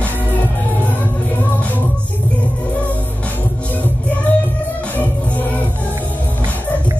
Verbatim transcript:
(no speech)